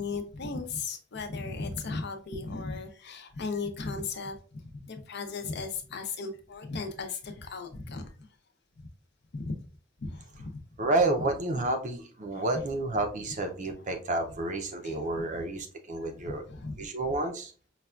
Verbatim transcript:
new things, whether it's a hobby or a new concept, the process is as important as the outcome. Right. What new hobby? What new hobbies have you picked up recently, or are you sticking with your usual ones?